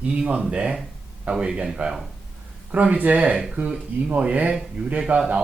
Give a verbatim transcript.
잉어인데 라고 얘기하니까요. 그럼 이제 그 잉어의 유래가 나오